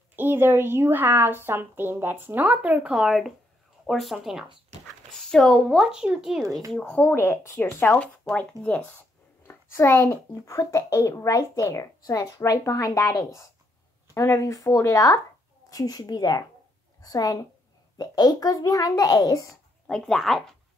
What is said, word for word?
either you have something that's not their card or something else. So what you do is you hold it to yourself like this. So then you put the eight right there. So that's right behind that ace. And whenever you fold it up, two should be there. So then the eight goes behind the ace, like that.